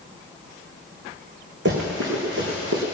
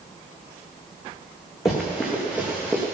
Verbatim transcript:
(no speech)